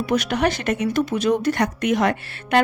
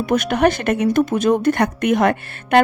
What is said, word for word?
উপোসটা হয় সেটা কিন্তু পুজো অবধি থাকতেই হয়। তার